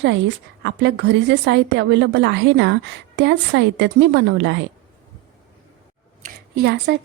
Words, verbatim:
Rice आपल्या घरी जे साहित्य अवेलेबल आहे ना त्याच साहित्यात मी बनवलं आहे. यासाठी